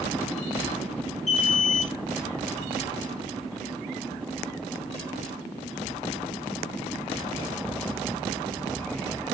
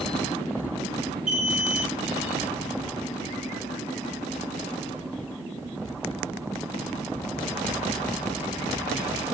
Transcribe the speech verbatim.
(no speech)